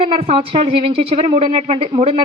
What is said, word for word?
మూడున్నర సంవత్సరాలు జీవించి చివరి మూడున్నటువంటి మూడున్నర